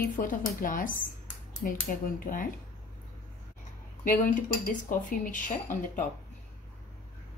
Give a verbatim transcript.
three-fourths of a glass milk we are going to add. We are going to put this coffee mixture on the top.